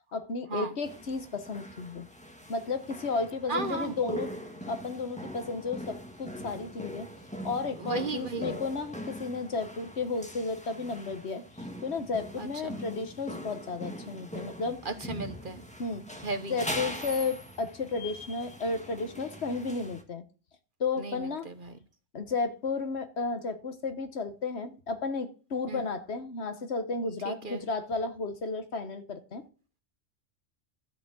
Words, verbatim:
अपनी हाँ एक-एक चीज़ पसंद की हो। मतलब किसी और की हाँ पसंद से नहीं, हाँ दोनों अपन दोनों की पसंद से वो सब कुछ सारी चीज़ें। और एक और वही चीज़, वही। मेरे को ना किसी ने जयपुर के होलसेलर का भी नंबर दिया है, तो ना जयपुर अच्छा। में ट्रेडिशनल्स बहुत ज़्यादा अच्छे मिलते हैं, मतलब अच्छे मिलते हैं। हुँ, हैवी। जयपुर से अच्छे ट्रेडिशनल अ, ट्रेडिशनल्स कहीं भी नहीं मिलते हैं। तो नहीं अपन ना मिलते भाई। जयपुर में अ, जयपुर से भी चलते हैं, अपन एक टूर हम्म। बनाते हैं, यहाँ से चलते हैं गुजरात, ठीक है। गुजरात वाला होलसेलर फाइनल करते हैं।